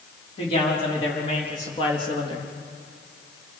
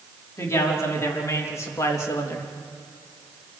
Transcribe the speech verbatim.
Two gallons only then remain to supply the cylinder.